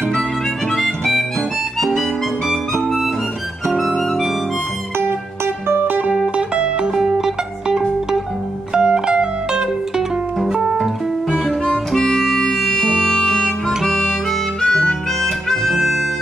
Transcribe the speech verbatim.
(no speech)